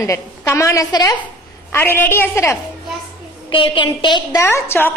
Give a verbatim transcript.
Come on, Ashraf. Are you ready, Ashraf? Yes. Okay, you can take the chocolate.